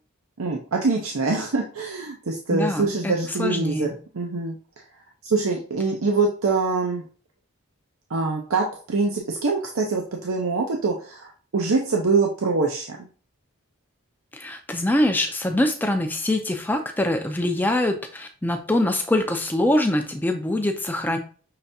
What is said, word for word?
М, отличная. То есть ты Да, слышишь это даже сложнее. телевизор. Мгм. Слушай, и и вот, ам, а, как, в принципе, с кем, кстати, вот по твоему опыту ужиться было проще? Ты знаешь, с одной стороны, все эти факторы влияют на то, насколько сложно тебе будет сохранить